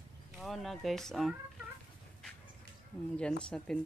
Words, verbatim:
Oo na guys, oh. Diyan sa pinto.